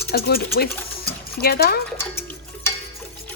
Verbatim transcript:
a good whisk together.